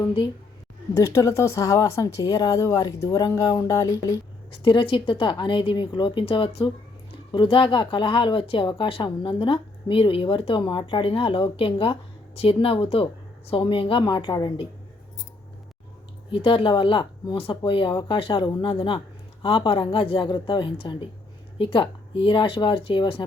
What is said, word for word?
ఉంది. దుష్టులతో సహవాసం చేయరాదు, వారికి దూరంగా ఉండాలి. స్థిరచిత్తత అనేది మీకు లోపించవచ్చు. వృధాగా కలహాలు వచ్చే అవకాశం ఉన్నందున మీరు ఎవరితో మాట్లాడినా లౌక్యంగా చిరునవ్వుతో సౌమ్యంగా మాట్లాడండి. ఇతరుల వల్ల మోసపోయే అవకాశాలు ఉన్నందున ఆ పరంగా జాగ్రత్త వహించండి. ఇక ఈ రాశి వారు చేయవలసిన